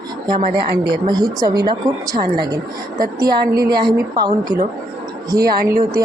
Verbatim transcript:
ह्यामध्ये अंडी आहेत, मग ही चवीला खूप छान लागेल. तर ती आणलेली आहे मी पाऊण किलो. ही आणली होती